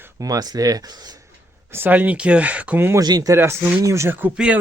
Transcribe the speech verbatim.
в маслі. Сальники, кому може інтересно, мені вже купили.